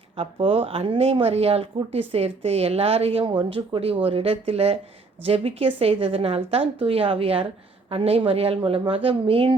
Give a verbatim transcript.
அப்போது அன்னை மரியாள் கூட்டி சேர்த்து எல்லாரையும் ஒன்று கூடி ஒரு இடத்துல ஜெபிக்க செய்ததினால்தான் தூய ஆவியார் அன்னை மரியாள் மூலமாக மீண்டும்